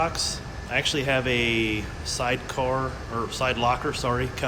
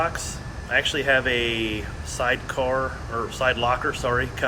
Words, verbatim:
I actually have a side car or side locker, sorry,